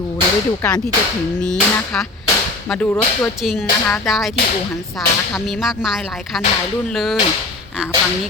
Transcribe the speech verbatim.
ดูในฤดูกาลที่จะถึงนี้นะคะมาดูรถตัวจริงนะคะได้ที่อู่หันษาค่ะมีมากมายหลายคันหลายรุ่นเลยอ่าฝั่งนี้